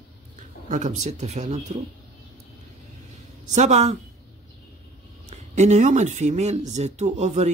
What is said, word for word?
رقم ستة فعلا ترو. سبعة إن human female the two ovary